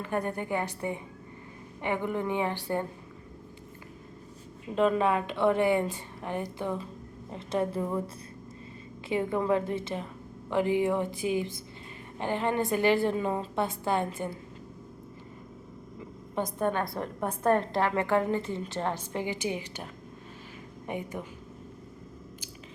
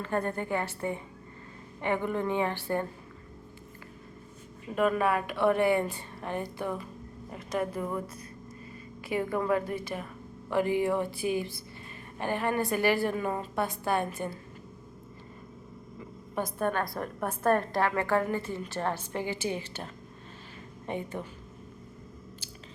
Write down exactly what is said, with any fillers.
কাজে থেকে আসতে এগুলো নিয়ে আসছেন, ডোনাট, অরেঞ্জ, আর এই তো একটা দুধ, কিউকাম্বার দুইটা, অরিও, চিপস, আর এখানে ছেলের জন্য পাস্তা আনছেন, পাস্তা না সরি পাস্তা একটা, ম্যাকারনি তিনটা, আর স্প্যাগেটি একটা। এই তো